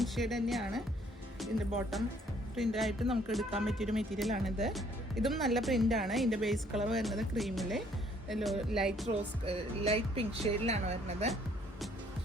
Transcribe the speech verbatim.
Shade തന്നെയാണ് ഇതിൻ്റെ bottom പ്രിൻ്റായിട്ട് നമുക്ക് എടുക്കാൻ പറ്റിയൊരു മെറ്റീരിയലാണിത്. ഇതും നല്ല പ്രിൻ്റാണ്. ഇതിൻ്റെ ബേസ് കളർ വരുന്നത് ക്രീമിൽ ലൈറ്റ് റോസ് ലൈറ്റ് പിങ്ക് ഷെയ്ഡിലാണ് വരുന്നത്.